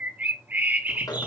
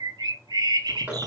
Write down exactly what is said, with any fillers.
(no speech)